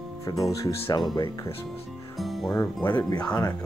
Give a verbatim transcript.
for those who celebrate Christmas, or whether it be Hanukkah